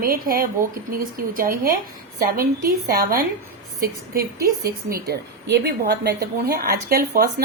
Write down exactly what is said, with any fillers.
Met है वो कितनी इसकी ऊंचाई है seventy seven fifty six metre. ये भी बहुत महत्वपूर्ण है। आजकल फर्स्ट